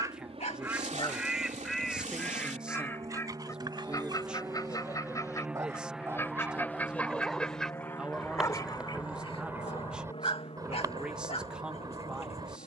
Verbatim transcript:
camp with snow. The station center has been cleared of trees. In this our armies are composed not of factions, but of races conquered by us.